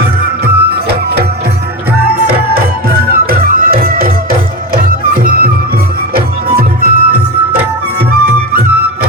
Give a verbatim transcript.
(no speech)